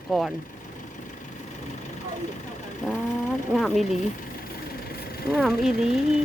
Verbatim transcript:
ก่อนงามอีหลีงามอีหลี